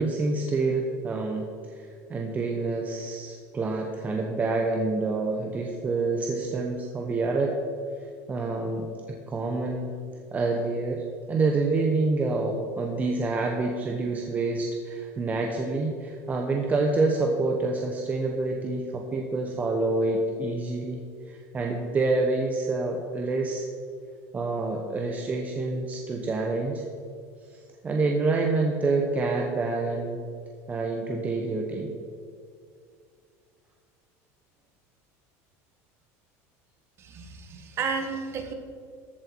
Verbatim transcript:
using steel um, and stainless cloth and a bag and uh, refill systems. Uh, we are a, um, a common earlier and uh, revealing uh, uh, these habits reduce waste naturally. Uh, when culture support uh, sustainability, uh, people follow it easily, and there is uh, less uh, restrictions to challenge and environmental care balance uh, into daily routine. And technology